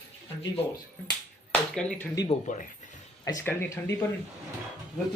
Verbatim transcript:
ઠંડી બહુ છે આજકાલની ઠંડી બહુ પડે આજકાલની ઠંડી પણ